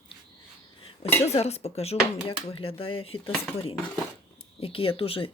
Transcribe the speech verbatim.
Ось зараз покажу вам, як виглядає фітоспорін, який я теж